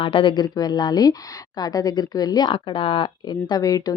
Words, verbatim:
కాటా దగ్గరికి వెళ్ళాలి. కాటా దగ్గరికి వెళ్ళి అక్కడ ఎంత వెయిట్